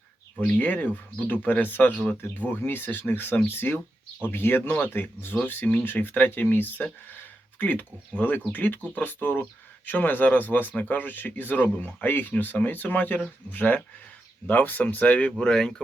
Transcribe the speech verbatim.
вольєрів буду пересаджувати двохмісячних самців, об'єднувати в зовсім інше, в третє місце, в клітку, велику клітку простору, що ми зараз, власне кажучи, і зробимо. А їхню самицю матір вже дав самцеві буренько.